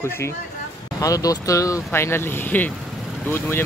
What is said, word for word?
खुशी। हाँ तो दोस्तों फाइनली दूध मुझे